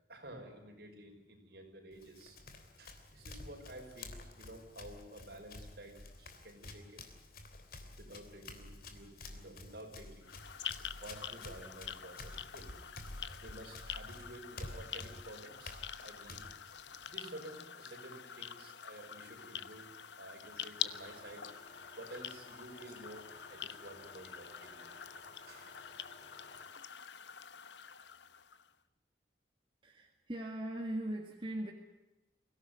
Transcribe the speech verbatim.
immediately in, in younger ages. This is what I feel, you know, how a balanced diet can be taken without taking you, you know, without taking fast food or other processed food. We must habituate to the organic formats, I believe. These certain certain things uh, we should include. Uh, I can say from my side. What else you feel more? I just want to know your opinion. Yeah, you explained